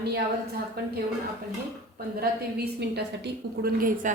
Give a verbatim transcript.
आणि यावर झाकण ठेवून आपण हे पंधरा ते वीस मिनिटासाठी उकडून घ्यायचं आहे।